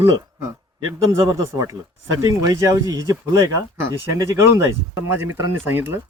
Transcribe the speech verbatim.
फुलं एकदम जबरदस्त वाटलं. सेटिंग व्हायच्या ऐवजी ही जी फुलं आहे का ही शेंड्याची गळून जायची. माझ्या मित्रांनी सांगितलं